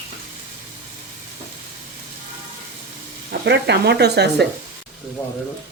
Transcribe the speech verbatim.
அப்புறம் tomato sauce